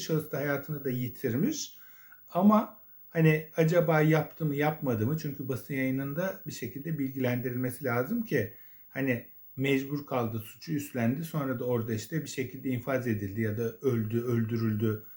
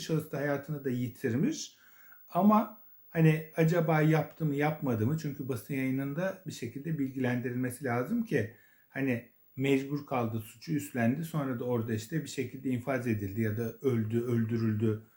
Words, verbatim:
şahıs da hayatını da yitirmiş. Ama hani acaba yaptı mı yapmadı mı? Çünkü basın yayınında bir şekilde bilgilendirilmesi lazım ki hani mecbur kaldı, suçu üstlendi, sonra da orada işte bir şekilde infaz edildi ya da öldü, öldürüldü